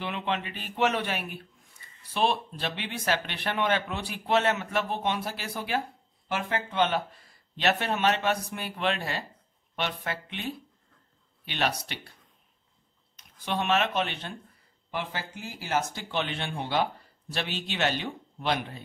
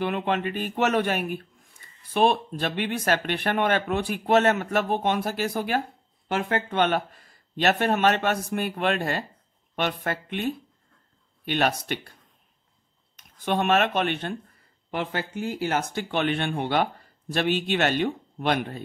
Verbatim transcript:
दोनों quantity equal हो जाएंगी। सो so, जब भी भी सेपरेशन और अप्रोच इक्वल है मतलब वो कौन सा केस हो गया, परफेक्ट वाला। या फिर हमारे पास इसमें एक वर्ड है परफेक्टली इलास्टिक। सो हमारा कॉलिजन परफेक्टली इलास्टिक कॉलिजन होगा जब ई की वैल्यू वन रहेगी।